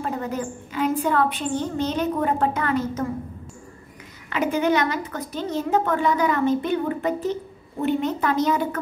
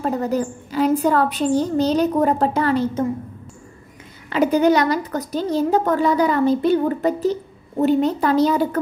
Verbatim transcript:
படுவது. Answer option A, மேலே கூறப்பட்ட அனைத்தும். அடுத்தது லெவன்த் கொஸ்டின். எந்த பொருளாதார அமைப்பில் உற்பத்தி உரிமை தனியாருக்கு